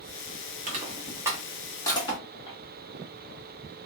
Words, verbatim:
(no speech)